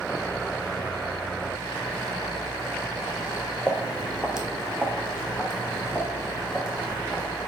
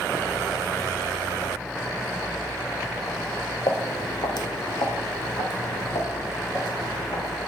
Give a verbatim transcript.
(no speech)